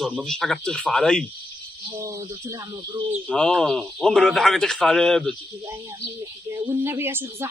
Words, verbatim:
مفيش حاجه بتخفى عليا. اه ده طلع مبروك. اه عمري ما في حاجه تخفى عليا ابدا. يبقى يعمل لي حجاب والنبي ياسر